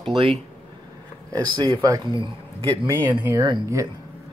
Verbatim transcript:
Let's see if I can get me in here and get